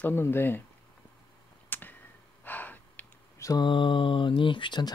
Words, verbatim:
썼는데 하, 유선이 귀찮지